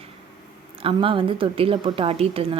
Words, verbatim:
அம்மா வந்து தொட்டியில் போட்டு ஆட்டிகிட்டு இருந்தாங்க.